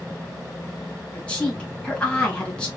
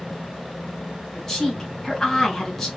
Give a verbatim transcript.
Her cheek, her eye had a ch